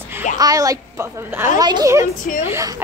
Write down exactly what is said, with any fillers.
Yeah. I like both of them. I like, I like him too.